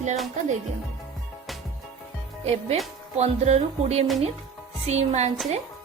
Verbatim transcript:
ଶୁଖିଲା ଲଙ୍କା ଦେଇଦିଅନ୍ତୁ। ଏବେ ପନ୍ଦର ରୁ କୋଡ଼ିଏ ମିନିଟ୍ ସିମ୍ ଆଞ୍ଚରେ